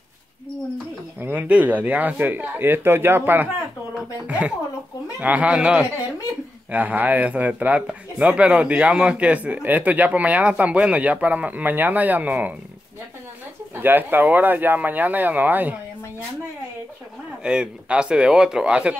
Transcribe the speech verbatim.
En un día, digamos que esto ya un para... rato, los vendemos o los comemos. Ajá, no. Ajá, de eso se trata. No, pero digamos que esto ya para mañana están buenos, ya para ma mañana ya no... Ya para la noche está Ya a esta hora, ya mañana ya no hay. No, ya mañana ya he hecho más. Eh, hace de otro, hace...